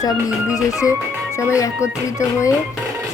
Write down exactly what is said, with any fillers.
সব নির্বিশেষে সবাই একত্রিত হয়ে